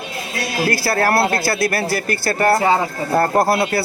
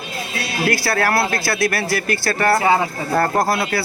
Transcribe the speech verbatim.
picture এমন picture দিবেন যে পিকচারটা কখনো